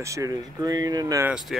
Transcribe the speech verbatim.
That shit is green and nasty.